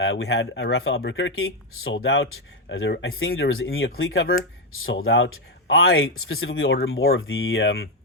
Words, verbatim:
Uh, we had a Rafael Albuquerque, sold out. Uh, there, I think there was an Iñaki cover, sold out. I specifically ordered more of the um,